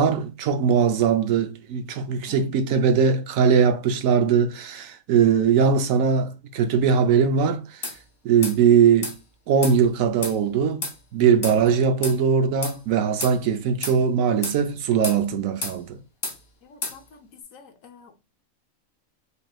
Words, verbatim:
çok muazzamdı. Çok yüksek bir tepede kale yapmışlardı. Ee, yalnız sana kötü bir haberim var. Ee, bir on yıl kadar oldu. Bir baraj yapıldı orada ve Hasankeyf'in çoğu maalesef sular altında kaldı. Evet, zaten bize e,